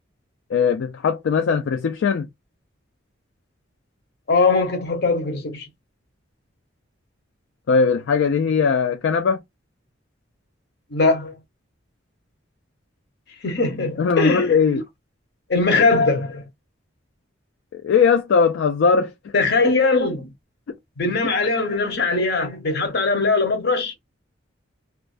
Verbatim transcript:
آه، بتتحط مثلا في ريسبشن. اه ممكن تحط عادي في الريسبشن. طيب الحاجة دي هي كنبة؟ لا. امال ايه؟ المخدة. ايه يا اسطى، ما تهزرش. تخيل. بننام عليها ولا بننامش عليها، بيتحط عليها ملاية ولا مفرش.